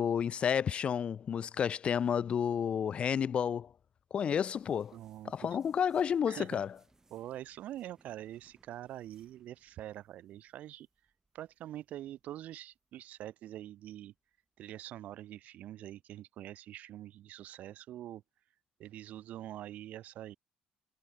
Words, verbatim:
Inception, músicas tema do Hannibal. Conheço, pô. Hum. Tá falando com um cara que gosta de música, cara. Pô, é isso mesmo, cara. Esse cara aí, ele é fera, velho. Ele faz praticamente aí todos os, os sets aí de trilhas sonoras de filmes aí que a gente conhece, os filmes de sucesso, eles usam aí essas